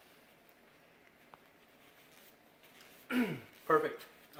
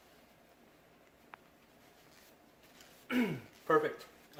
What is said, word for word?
Perfect.